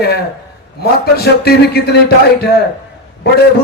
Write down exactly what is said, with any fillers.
मातृ शक्ति भी कितनी टाइट है, बड़े